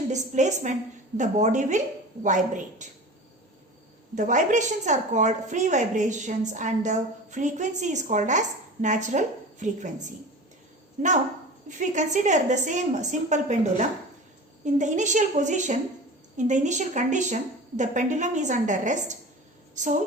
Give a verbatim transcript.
displacement, the body will vibrate. The vibrations are called free vibrations and the frequency is called as natural frequency. Now, if we consider the same simple pendulum, in the initial position, in the initial condition, the pendulum is under rest. So,